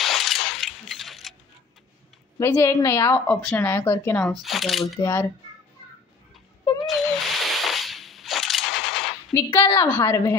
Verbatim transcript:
भाई जी एक नया ऑप्शन आया करके ना, उसको क्या बोलते हैं यार, निकल ना बाहर बहन।